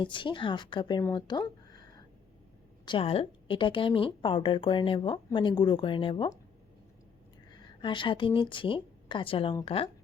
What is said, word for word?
নিয়েছি হাফ কাপের মতো চাল, এটাকে আমি পাউডার করে নেব, মানে গুঁড়ো করে নেব। আর সাথে নিচ্ছি কাঁচা লঙ্কা,